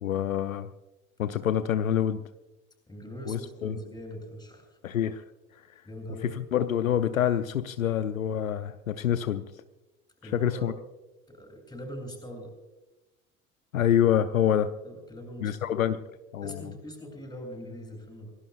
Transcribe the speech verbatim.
و Once upon a time in Hollywood Inglourious واسمه Basterds جامد فشخ. صحيح. جامد وفي أوي. فيلم برضه اللي هو بتاع الsuits ده اللي هو لابسين أسود، مش فاكر اللي اسمه إيه. هو كلاب المستودع. أيوه هو ده، كلاب بيسرقوا المستودع. بنك أو اسمه اسمه تقيل أوي بالإنجليزي الفيلم ده.